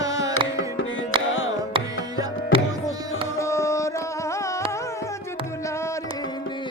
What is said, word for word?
(no speech)